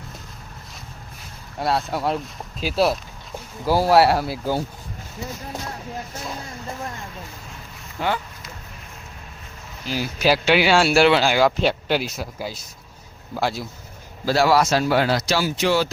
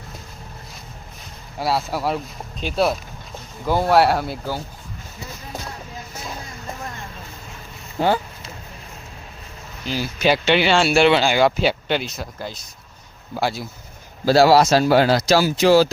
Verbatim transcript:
અને આ અમારું ખેતર ઘઉં વાયા અમે ઘઉં હા હમ ફેક્ટરીના અંદર બનાવ્યું આ ફેક્ટરી છે ગાઈસ બાજુ બધા વાસણ બને ચમચો